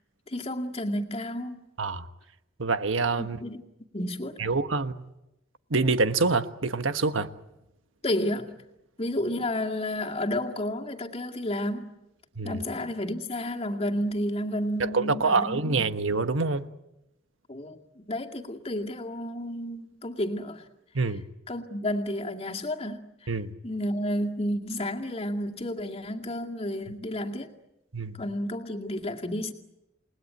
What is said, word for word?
Thi công trần thạch cao. Ờ, vậy um, Đi tỉnh suốt. kiểu um, đi đi tỉnh suốt hả? Đi công tác suốt hả? Tùy á, ví dụ như là, là ở đâu có người ta kêu thì làm, Ừ. làm xa thì phải đi xa, làm gần thì làm Là cũng đâu gần có ở ở đây. nhà nhiều đâu, đúng không? Cũng đấy thì cũng tùy theo công trình nữa. Ừ. Công trình gần thì ở nhà suốt à. Ừ. Ng- sáng đi làm, trưa về nhà ăn cơm rồi đi làm tiếp. Ừ. Còn công trình thì lại phải đi